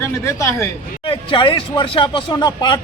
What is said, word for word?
देत आहे चाळीस वर्षापासून पाठ